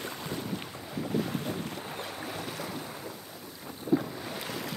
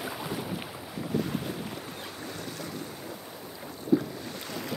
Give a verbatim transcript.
(no speech)